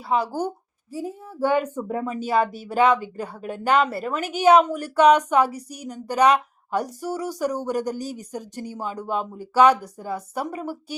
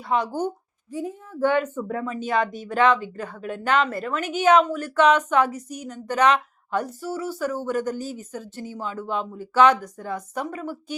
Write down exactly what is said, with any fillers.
ಹಾಗೂ ಗಿನಿಯಾಗರ್ ಸುಬ್ರಹ್ಮಣ್ಯ ದೇವರ ವಿಗ್ರಹಗಳನ್ನ ಮೆರವಣಿಗೆಯ ಮೂಲಕ ಸಾಗಿಸಿ ನಂತರ ಹಲ್ಸೂರು ಸರೋವರದಲ್ಲಿ ವಿಸರ್ಜನೆ ಮಾಡುವ ಮೂಲಕ ದಸರಾ ಸಂಭ್ರಮಕ್ಕೆ